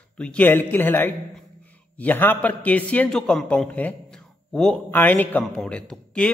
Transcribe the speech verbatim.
तो ये alkyl halide. यहां पर के सी एन जो कंपाउंड है वो आयनिक कंपाउंड है, तो के